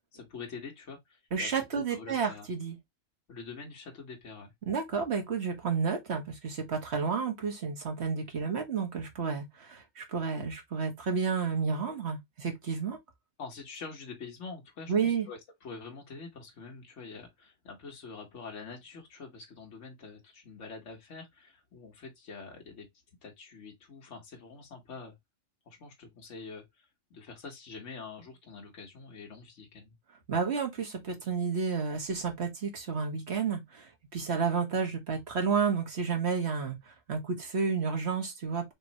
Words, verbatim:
Ça pourrait t'aider, tu vois? Le Et après château peut-être, des voilà, pairs, faire tu dis? le domaine du château des pairs, ouais. D'accord, bah, écoute, je vais prendre note, hein, parce que c'est pas très loin en plus, une centaine de kilomètres, donc heu, je pourrais je pourrais je pourrais très bien, heu, m'y rendre, effectivement. Alors si tu cherches du dépaysement, en tout cas, je pense que, Oui. ouais, ça pourrait vraiment t'aider parce que même, tu vois, il y a il y a un peu ce rapport à la nature, tu vois? Parce que dans le domaine, tu as toute une balade à faire où en fait, il y a il y a des petites statues et tout, enfin, c'est vraiment sympa, heu, franchement, je te conseille, heu, de faire ça si jamais un jour tu en as l'occasion et l'envie également. Bah, oui, en plus, ça peut être une idée, heu, assez sympathique sur un week-end et puis ça a l'avantage de pas être très loin, donc si jamais il y a un un coup de feu, une urgence, tu vois?